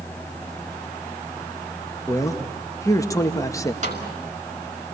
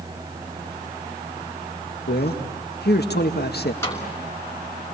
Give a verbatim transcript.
Well, here's twenty-five cents.